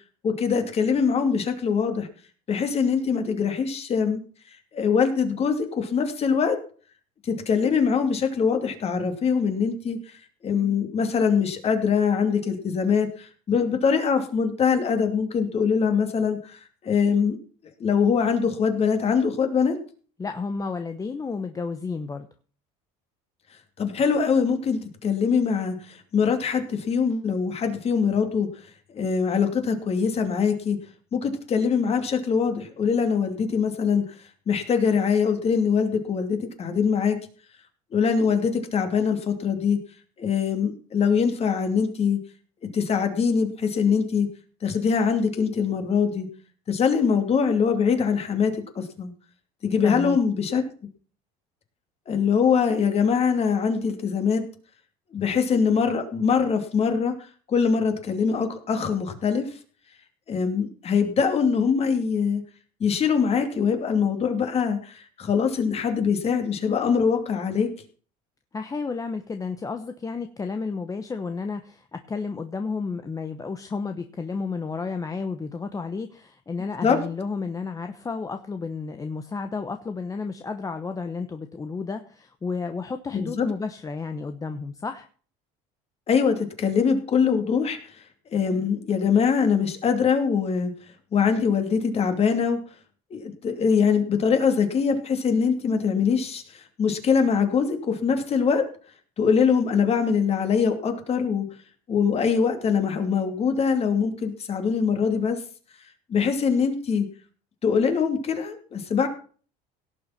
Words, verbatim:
وكده اتكلمي معاهم بشكل واضح، بحيث إن أنتِ ما تجرحيش آمم، آآ، والدة جوزِك، وفي نفس الوقت تتكلمي معاهم بشكل واضح، تعرّفيهم إن أنتِ آمم، مثلًا مش قادرة، عندِك التزامات، ب بطريقة في منتهى الأدب، ممكن تقولي لها مثلًا آمم، لو هو عنده أخوات بنات، عنده أخوات بنات؟ لأ هُم ولدين ومتجوزين برضه. طب حلو أوي، ممكن تتكلمي مع مرات حد فيهم، لو حد فيهم مراته آآ علاقتها كويسة معاكِ، ممكن تتكلمي معاها بشكل واضح، قولي لها أنا والدتي مثلًا محتاجة رعاية، قُلتِ لي إن والدِك ووالدتِك قاعدين معاكِ، قولي لها إن والدتِك تعبانة الفترة دي، آمم لو ينفع إن أنتِ تساعديني بحيث إن أنتِ تاخديها عندِك أنتِ المرة دي، تخلّي الموضوع اللي هو بعيد عن حماتِك أصلًا، تجيبيها فاهماكِ. لهم بشكل اللي هو يا جماعة أنا عندي التزامات، بحيث إن مرّة مرّة في مرّة، كل مرّة تكلّمي أك أخ مختلف، آمم، هيبدأوا إن هُم ي يشيلوا معاكِ، وهيبقى الموضوع بقى خلاص إن حد بيساعد، مش هيبقى أمر واقع عليكِ. هاحاول أعمل كده، أنتِ قصدِك يعني الكلام المباشر وإن أنا أتكلم قدّامهم ما يبقوش هُم بيتكلموا من ورايا معاه وبيضغطوا عليه، إن أنا أبيّن بالضبط، لهم إن أنا عارفة وأطلب إن المساعدة وأطلب إن أنا مش قادرة على الوضع اللي أنتم بتقولوه ده، و وأحط حدود بالضبط. مباشرة يعني قدّامهم، صح؟ أيوه، تتكلّمي بكل وضوح، آمم، يا جماعة أنا مش قادرة و وعندي والدتي تعبانة و ت يعني بطريقة ذكية بحيث إن أنتِ ما تعمليش مشكلة مع جوزِك، وفي نفس الوقت تقولي لهم أنا باعمل اللي عليَّ وأكتر، و وأي وقت أنا مح موجودة لو ممكن تساعدوني المرّة دي بس، بحيث إن أنتِ تقولي لهم كده بس بع